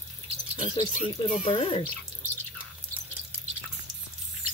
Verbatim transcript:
That's our sweet little bird.